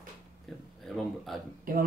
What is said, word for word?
כן, היה ממלכתי.